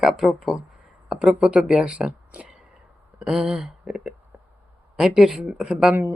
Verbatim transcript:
A propos, a propos Tobiasza. Najpierw chyba